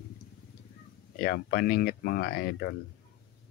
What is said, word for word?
Ayan, paningit mga idol.